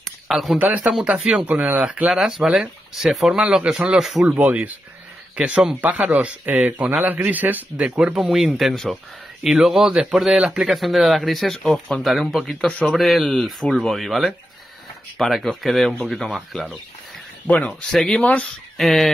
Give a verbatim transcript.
Al juntar esta mutación con las claras, ¿vale? Se forman lo que son los full bodies, que son pájaros eh, con alas grises de cuerpo muy intenso. Y luego, después de la explicación de las alas grises, os contaré un poquito sobre el full body, ¿vale? Para que os quede un poquito más claro. Bueno, seguimos... Eh,